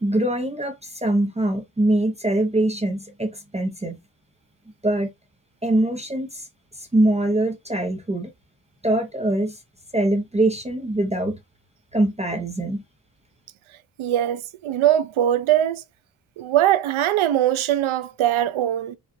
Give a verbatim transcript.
Growing up somehow made celebrations expensive, but emotions smaller childhood taught us celebration without comparison. Yes, you know, borders were an emotion of their own.